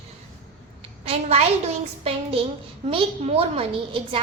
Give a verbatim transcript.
And while doing spending, make more money. Example